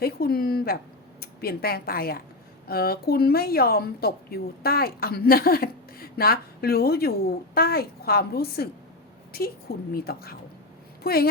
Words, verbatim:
เฮ้ยคุณแบบเปลี่ยนแปลงไปอ่ะเออคุณไม่ยอมตกอยู่ใต้อำนาจนะหรืออยู่ใต้ความรู้สึกที่คุณมีต่อเขาพูดง่าย